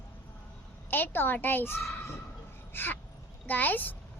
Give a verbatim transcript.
A tortoise. Ha- guys,